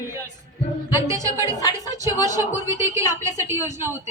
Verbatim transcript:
आणि त्याच्याकडे साडेसातशे वर्षापूर्वी देखील आपल्यासाठी योजना होत्या.